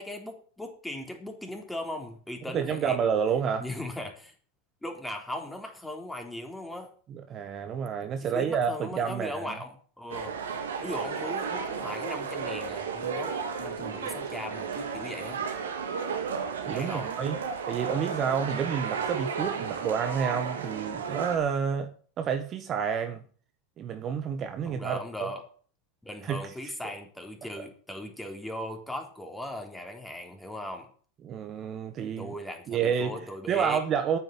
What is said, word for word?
cái book booking cái booking chấm com không? Uy tín Booking chấm com mà lừa luôn hả? Nhưng mà lúc nào không, nó mắc hơn ở ngoài nhiều đúng không á? À đúng rồi, nó sẽ lấy uh, phần trăm này. Ở ngoài ông ừ. Ví dụ ông muốn ngoài cái năm trăm ngàn là năm trăm rưỡi sáu trăm kiểu vậy á. Đúng rồi, tại vì ông biết sao thì giống như đặt cái đi food, đặt đồ ăn hay không thì nó nó phải phí sàn thì mình cũng thông cảm với người ta. Không được, bình thường phí sàn tự trừ tự trừ vô cost của nhà bán hàng, hiểu không? Ừ, thì tôi làm cho yeah. Tôi nếu mà ông, ông